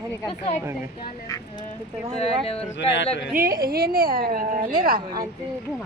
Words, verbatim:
कसं वाटतंय? हे हे नाही लेरा आणि ते